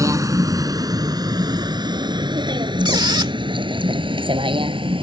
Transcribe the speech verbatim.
Saya bahaya.